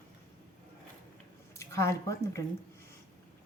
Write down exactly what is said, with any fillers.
కాలిపోతుంది ఫ్రెండ్.